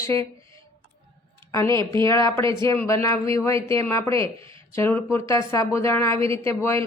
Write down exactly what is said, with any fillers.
છે। અને ભેળ આપણે જેમ બનાવવી હોય તેમ આપણે જરૂર પૂરતા સાબુદાણા આવી રીતે બોઇલ